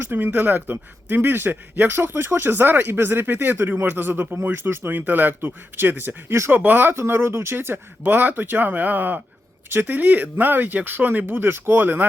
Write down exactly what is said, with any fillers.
штучним інтелектом. Тим більше, якщо хтось хоче, зараз і без репетиторів можна за допомогою штучного інтелекту вчитися. І що, багато народу вчиться, багато тями, ага. Вчителі, навіть якщо не буде школи,